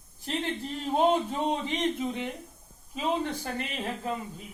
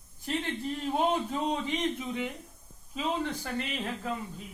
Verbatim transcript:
चिरजीवो जोरी जुरे क्यों न स्नेह गंभीर।